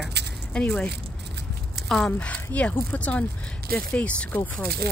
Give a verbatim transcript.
Anyway, um, yeah, who puts on their face to go for a walk?